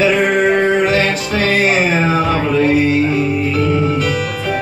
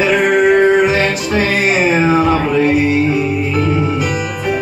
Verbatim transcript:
better than staying up late.